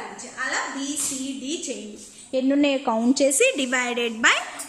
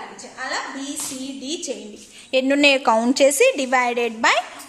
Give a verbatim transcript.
అలా B C D చేయండి. ఎన్ని ఉన్నాయో కౌంట్ చేసి డివైడెడ్ బై